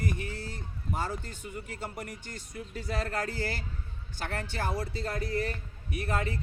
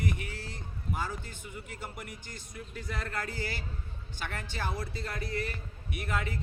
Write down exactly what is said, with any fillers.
ही Maruti Suzuki कंपनीची Swift Dzire गाडी आहे, सगळ्यांची आवडती गाडी आहे ही गाडी।